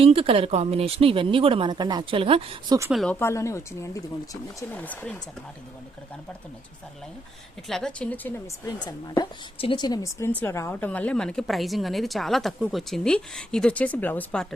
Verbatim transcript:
Pink colour combination. ఇవన్నీ కూడా మనకన్నా యాక్చువల్ గా సూక్ష్మ లోపాల్లోనే వచ్చినాయండి. ఇదిగోండి చిన్న చిన్న మిస్ప్రింట్స్ అనమాట. ఇదిగోండి ఇక్కడ కనపడుతున్నాయి చూసారు లైన్, ఇట్లాగా చిన్న చిన్న మిస్ప్రింట్స్ అనమాట. చిన్న చిన్న మిస్ప్రింట్స్ లో రావడం వల్లే మనకి ప్రైజింగ్ అనేది చాలా తక్కువకి వచ్చింది. ఇది వచ్చేసి బ్లౌజ్ పార్ట్.